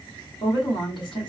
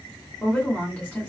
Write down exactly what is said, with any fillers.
Over the long distance